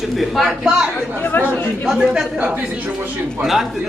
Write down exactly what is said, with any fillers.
двадцять п'ять машин парків.